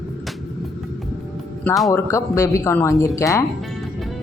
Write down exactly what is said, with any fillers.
நான் ஒரு cup baby corn வாங்கியிருக்கேன்.